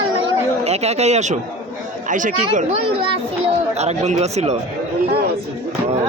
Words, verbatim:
একা একাই আসো? আইসা কি কর? আরেক বন্ধু আছিল।